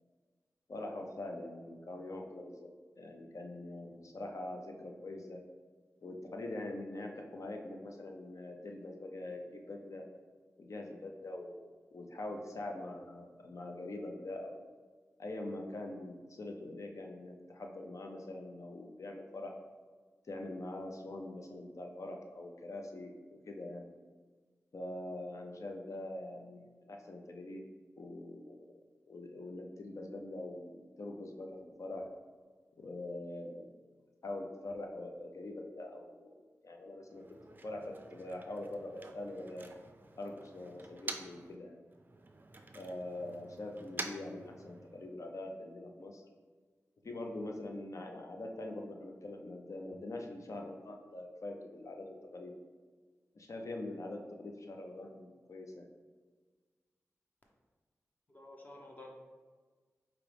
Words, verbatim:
فرح وخالي يعني من كام يوم خلصت، يعني كان الصراحة ذكرى كويسة. والتقاليد يعني من أيام تحكم عليك إنك مثلا تلبس بقى، تجيب بدلة وتجهز البدلة و... وتحاول تساعد مع مع قريبك ده، أو أيا ما كان صلته إليك، يعني إنك تحضر معاه مثلا لو بيعمل فرح، تعمل معاه الصوان مثلا بتاع الفرح أو الكراسي وكده يعني. فأنا شايف ده يعني من أحسن التقاليد و... و... وإنك تلبس بدلة وترقص بقى في الفرح و- وتحاول تفرح قريبك ده، أو يعني أنا مثلا كنت في الفرح فكنت بحاول أفرح خالي بقى، أرقص وأسقف له وكده يعني. فشايف إن دي يعني من أحسن التقاليد والعادات عندنا في مصر. وفي برضه مثلا ع- عادات تانية برضه احنا بنتكلم، ما اد- ما اديناش لشهر رمضان كفايته بالعادات والتقاليد. شايف ايه من العادات والتقاليد في شهر رمضان كويسة؟ ده هو شهر رمضان.